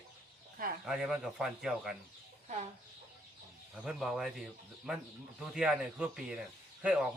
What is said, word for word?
ค่ะอาจจะมันกับฟันเจียวกันค่ะเพิ่นบอกไว้สิมันทุกเที่ยเนี่ยทุกปีเนี่ยเคยออก